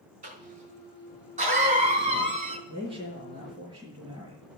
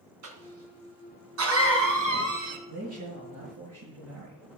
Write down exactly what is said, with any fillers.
They shall not force you to marry.